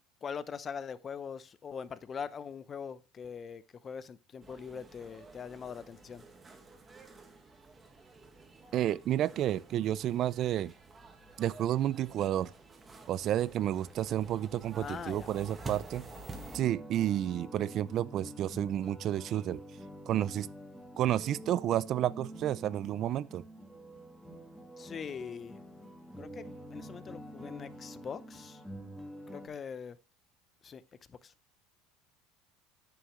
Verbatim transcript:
¿Cuál otra saga de juegos o en particular algún juego que, que juegues en tu tiempo libre te, te ha llamado la atención? Eh, mira que, que yo soy más de, de juegos multijugador. O sea, de que me gusta ser un poquito Ah, competitivo ya. por esa parte. Sí, y por ejemplo, pues yo soy mucho de shooter. ¿Conociste, conociste o jugaste Black Ops tres en algún momento? Sí, creo que en ese momento lo jugué en Xbox. Creo que sí, Xbox.